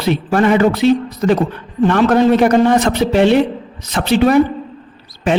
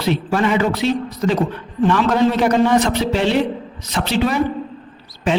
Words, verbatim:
One hydroxy. तो देखो नामकरण में क्या करना है, सबसे पहले सब्स्टिट्यूएंट